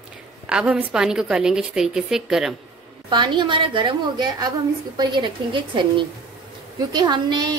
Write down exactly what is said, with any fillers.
अब हम इस पानी को कर लेंगे इस तरीके से गर्म। पानी हमारा गर्म हो गया। अब हम इसके ऊपर ये रखेंगे छन्नी, क्योंकि हमने